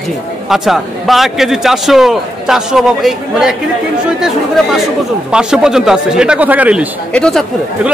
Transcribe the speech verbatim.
আচ্ছা, বা এক কেজি চারশো চারশো মানে এক কেজি তিনশো হইতে শুরু করে পাঁচশো পর্যন্ত পাঁচশো পর্যন্ত আছে। এটা কোথাকার ইলিশ? এটাও চাঁদপুরে।